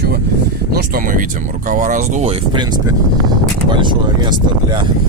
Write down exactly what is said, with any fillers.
Ну что мы видим? Рукава раздува и в принципе большое место для